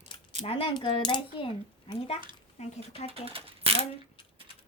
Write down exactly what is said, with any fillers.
나는 그 대신 아니다. 난 계속 할게. 넌